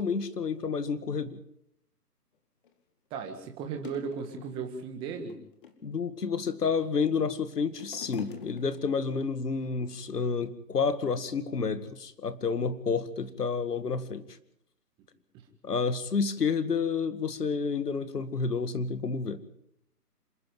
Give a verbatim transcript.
Realmente também para mais um corredor. Tá, esse corredor eu consigo ver o fim dele? Do que você está vendo na sua frente, sim. Ele deve ter mais ou menos uns uh, quatro a cinco metros até uma porta que está logo na frente. À sua esquerda, você ainda não entrou no corredor, você não tem como ver.